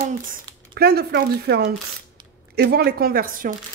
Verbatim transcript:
Plein de fleurs différentes. Et voir les conversions.